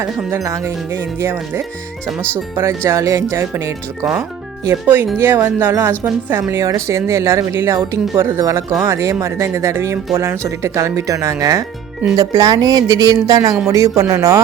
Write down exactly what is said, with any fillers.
அல்ஹம்துலில்லாஹ் நாங்கள் இங்கே இந்தியா வந்து செம்ம சூப்பராக ஜாலியாக என்ஜாய் பண்ணிகிட்ருக்கோம். எப்போ இந்தியா வந்தாலும் ஹஸ்பண்ட் ஃபேமிலியோடு சேர்ந்து எல்லோரும் வெளியில் அவுட்டிங் போகிறது வழக்கம். அதே மாதிரி தான் இந்த தடவையும் போகலான்னு சொல்லிட்டு கிளம்பிட்டோம். நாங்கள் இந்த பிளானே திடீர்னு தான் நாங்கள் முடிவு பண்ணணும்.